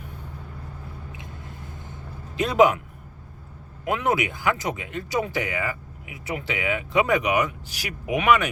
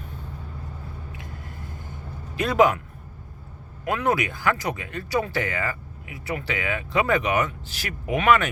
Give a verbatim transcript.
일 번 온누리 한 촉에 일종 때에 일종 때에 금액은 십오만 원